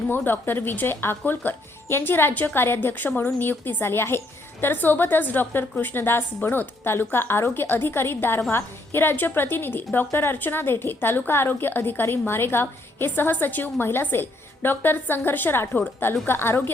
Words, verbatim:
Doctor विजय आकोलकर यांची राज्य कार्याध्यक्ष म्हणून नियुक्ती झाली आहे. तर सोबतच डॉक्टर कृष्णदास बनोत तालुका आरोग्य अधिकारी दारव्हा हे राज्य प्रतिनिधी, डॉक्टर अर्चना देठे तालुका आरोग्य अधिकारी मारेगाव हे सहसचिव महिला सेल, डॉक्टर संघर्ष राठोड तालुका आरोग्य